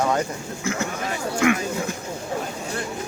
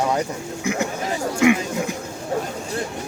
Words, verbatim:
weiter.